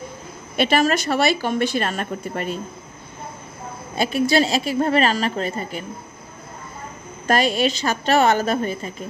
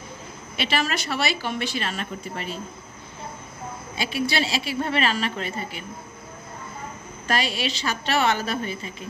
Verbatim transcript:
এটা আমরা সবাই কম বেশি রান্না করতে পারি, এক একজন এক একভাবে রান্না করে থাকেন, তাই এর স্বাদটাও আলাদা হয়ে থাকে।